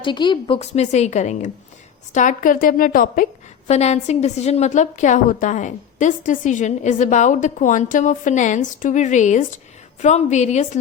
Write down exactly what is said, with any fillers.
की बुक्स में से ही करेंगे। स्टार्ट करते हैं अपना टॉपिक। फाइनेंसिंग डिसीजन मतलब क्या होता है? This decision is about the quantum of finance to be raised from various